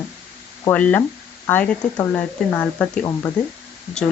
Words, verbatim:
കൊല്ലം ആയിരത്തി തൊള്ളായിരത്തി നാൽപ്പത്തി ഒമ്പത്